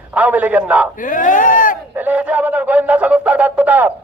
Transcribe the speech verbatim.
আওয়ামী লীগের না। তাহলে এই যে আমাদের গোয়েন্দা সংস্থার ব্যর্থতা,